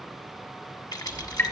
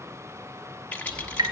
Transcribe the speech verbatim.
(no speech)